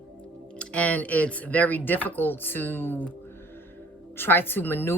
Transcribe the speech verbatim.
And it's very difficult to try to maneuver